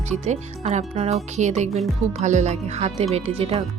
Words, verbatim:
মিষ্টিতে। আর আপনারাও খেয়ে দেখবেন, খুব ভালো লাগে হাতে বেটে, যেটা